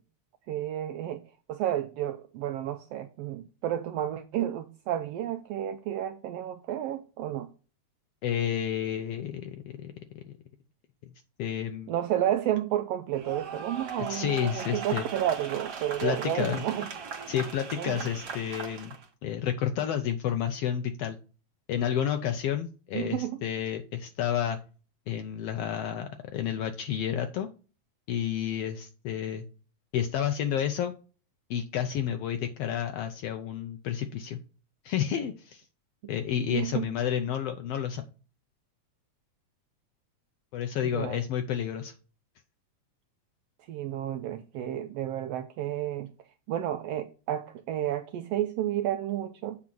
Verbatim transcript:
Sí, eh, eh, o sea, yo, bueno, no sé, mm, pero tu mami eh, sabía qué actividades tenían ustedes o no. Eh, este, No se la decían por completo, decía, vamos sí, a, sí, necesito este, hacer algo, pero de ahí en pláticas, más. sí, pláticas, este, eh, recortadas de información vital. En alguna ocasión, este, estaba en la, en el bachillerato y este, y estaba haciendo eso y casi me voy de cara hacia un precipicio. Eh, y, y eso mi madre no lo, no lo sabe. Por eso digo, es Ya, muy peligroso. sí, no, yo es que de verdad que, bueno, eh, ac- eh, aquí se hizo viral mucho.